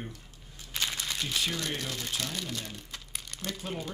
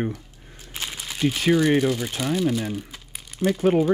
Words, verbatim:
deteriorate over time and then make little